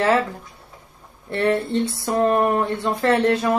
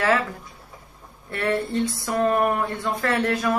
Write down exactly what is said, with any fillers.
Euh, ils, sont, ils ont fait allégeance